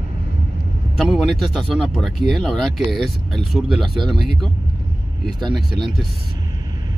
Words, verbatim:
Está muy bonita esta zona por aquí, ¿eh? La verdad que es el sur de la Ciudad de México y está en excelentes